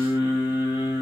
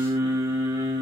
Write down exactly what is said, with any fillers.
(no speech)